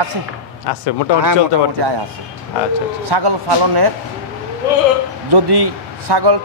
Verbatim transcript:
আছে আছে মোটামুটি চলতে পারছে। আচ্ছা আচ্ছা ছাগল পালনের যদি ছাগল